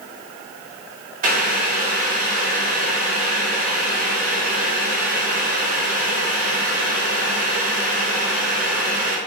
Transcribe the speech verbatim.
(no speech)